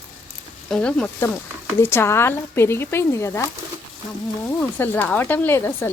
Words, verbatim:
మొత్తం ఇది చాలా పెరిగిపోయింది కదా, అమ్మో అసలు రావటం లేదు అసలు.